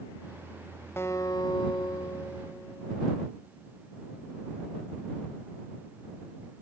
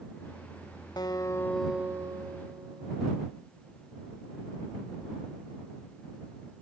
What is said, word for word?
(no speech)